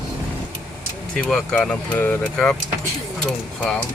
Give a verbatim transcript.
ที่ว่าการอำเภอนะครับลงขาม